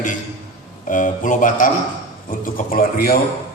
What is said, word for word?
di uh, Pulau Batam untuk Kepulauan Riau